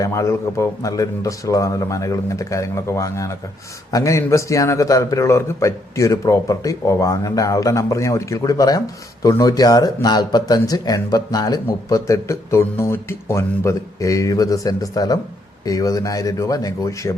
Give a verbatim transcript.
ആളുകൾക്ക് ഇപ്പോൾ നല്ലൊരു ഇൻട്രസ്റ്റ് ഉള്ളതാണല്ലോ മനകൾ ഇങ്ങനത്തെ കാര്യങ്ങളൊക്കെ വാങ്ങാനൊക്കെ. അങ്ങനെ ഇൻവെസ്റ്റ് ചെയ്യാനൊക്കെ താല്പര്യമുള്ളവർക്ക് പറ്റിയൊരു പ്രോപ്പർട്ടി വാങ്ങേണ്ട ആളുടെ നമ്പർ ഞാൻ ഒരിക്കൽ കൂടി പറയാം. തൊണ്ണൂറ്റി ആറ് നാൽപ്പത്തഞ്ച് എൺപത്തിനാല് മുപ്പത്തെട്ട് തൊണ്ണൂറ്റി ഒൻപത്. എഴുപത് സെന്റ് സ്ഥലം, എഴുപതിനായിരം രൂപ നെഗോഷ്യബിൾ.